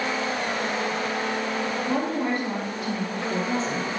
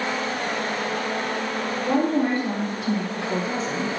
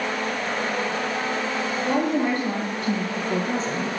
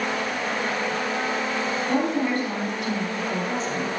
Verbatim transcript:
All yards are obtained before crossing.